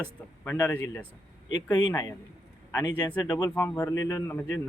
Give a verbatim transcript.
असतं भंडारा जिल्ह्याचं एकही नाही आलेलं आणि ज्यांचं डबल फॉर्म भरलेलं म्हणजे